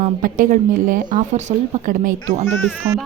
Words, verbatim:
ಬಟ್ಟೆಗಳ ಮೇಲೆ ಆಫರ್ ಸ್ವಲ್ಪ ಕಡಿಮೆ ಇತ್ತು, ಅಂದರೆ ಡಿಸ್ಕೌಂಟ್